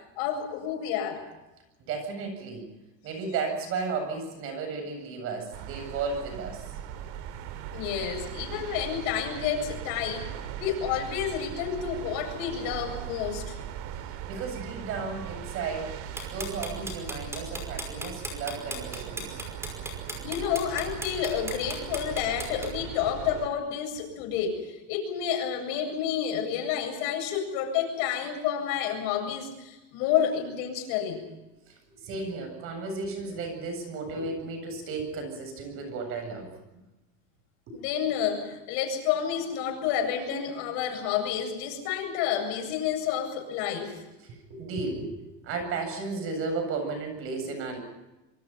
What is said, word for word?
of who we are. Definitely. Maybe that's why hobbies never really leave us, they evolve with us. Yes, even when time gets tight, we always return to what we love most. Because deep down inside, those hobbies remind us of happiness without conditions. You know, I feel uh, grateful that we talked about this today. It may, uh, made me realize I should protect time for my hobbies more intentionally. Same here, conversations like this motivate me to stay consistent with what I love. Then uh, let's promise not to abandon our hobbies despite the busyness of life. Deal. Our passions deserve a permanent place in our